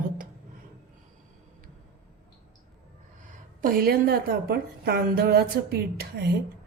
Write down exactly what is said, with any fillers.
पहिल्यांदा आता आपण तांदळाचं पीठ आहे